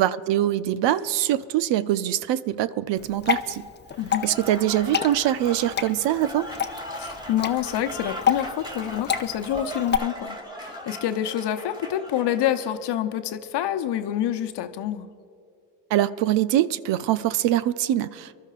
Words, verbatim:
Voir des hauts et des bas, surtout si la cause du stress n'est pas complètement partie. Mhm. Est-ce que tu as déjà vu ton chat réagir comme ça avant? Non, c'est vrai que c'est la première fois que je remarque que ça dure aussi longtemps, quoi. Est-ce qu'il y a des choses à faire peut-être pour l'aider à sortir un peu de cette phase ou il vaut mieux juste attendre? Alors pour l'aider, tu peux renforcer la routine,